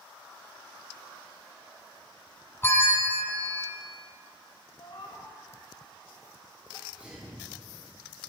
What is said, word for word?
(no speech)